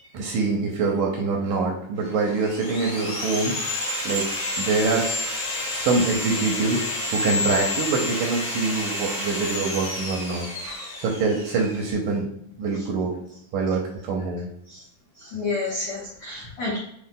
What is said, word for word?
seeing if you're working or not. But while you're sitting at your home, like there are some executives who can track you, but they cannot see you wo- whether you're working or not. So self discipline will grow while working from home. Yes, yes. And